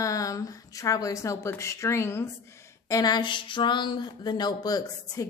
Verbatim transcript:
um, Traveler's Notebook strings, and I strung the notebooks together.